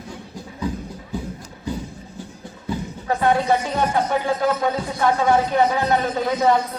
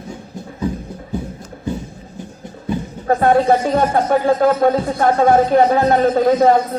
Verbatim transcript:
ఒకసారి గట్టిగా చప్పట్లతో పోలీసు శాఖ వారికి అభినందనలు తెలియజేయాల్సింది.